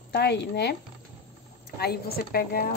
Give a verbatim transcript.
Tá aí, né? Aí você pega